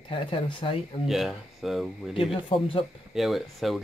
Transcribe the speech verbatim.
ten out of ten, I say. And yeah, so we're give it a thumbs up. Yeah, so we're